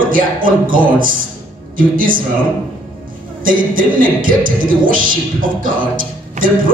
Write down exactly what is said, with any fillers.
their own gods in Israel, they, they negated the worship of God. They